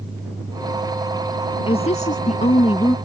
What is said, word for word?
As this is the only route